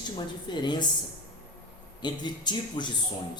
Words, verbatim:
Existe uma diferença entre tipos de sonhos.